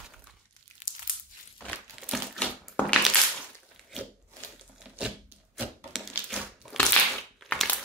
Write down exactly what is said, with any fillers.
(no speech)